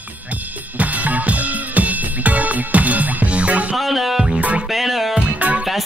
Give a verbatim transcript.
Harder, better, faster.